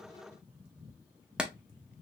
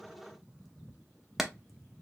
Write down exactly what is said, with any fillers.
(no speech)